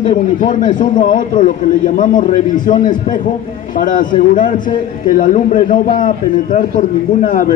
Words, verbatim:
de uniformes uno a otro, lo que le llamamos revisión espejo, para asegurarse que la lumbre no va a penetrar por ninguna